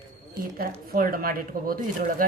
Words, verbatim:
ಈ ಥರ ಫೋಲ್ಡ್ ಮಾಡಿ ಇಟ್ಕೋಬೋದು. ಇದ್ರೊಳಗೆ